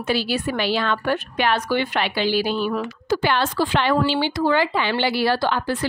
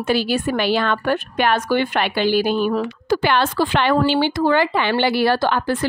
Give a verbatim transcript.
तरीके से मैं यहाँ पर प्याज को भी फ्राई कर ले रही हूँ। तो प्याज को फ्राई होने में थोड़ा टाइम लगेगा, तो आप इसे